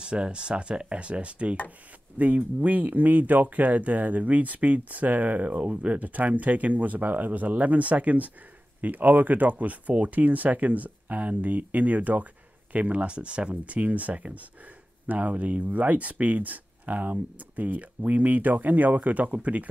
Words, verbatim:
uh, SATA S S D. The Wii Me Dock, uh, the, the read speed, uh, the time taken was about it was eleven seconds. The Orica dock was fourteen seconds, and the Ineo dock came in last at seventeen seconds. Now the write speeds, um, the Wii Me Dock and the Orica dock were pretty close.